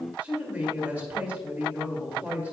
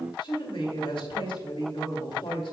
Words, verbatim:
Shouldn't make it as tastefully notable flights